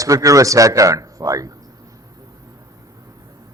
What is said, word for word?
aspected by Saturn, five.